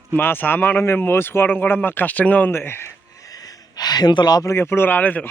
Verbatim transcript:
మా సామాను మేము మోసుకోవడం కూడా మాకు కష్టంగా ఉంది. ఇంత లోపలికి ఎప్పుడూ రాలేదు.